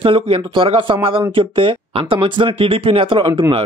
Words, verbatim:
ప్రశ్నలకు ఎంత త్వరగా సమాధానం చెప్తే అంత మంచిదని టీడీపీ నేతలు అంటున్నారు.